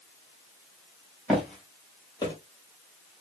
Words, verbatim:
(no speech)